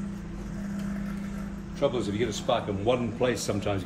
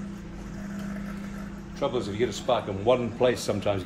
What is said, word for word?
Trouble is, if you get a spark in one place, sometimes